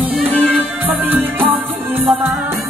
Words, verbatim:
พอดีท้องที่ก็มา